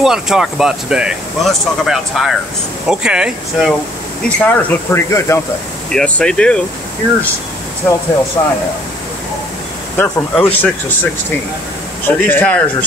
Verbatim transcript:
What do you want to talk about today? Well, let's talk about tires. Okay. So these tires look pretty good, don't they? Yes, they do. Here's the telltale sign out. They're from oh six to sixteen. So okay. These tires are